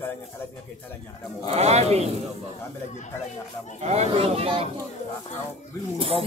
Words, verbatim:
talanya talanya ke talanya alamu amin Allah kamela je talanya alamu amin Allah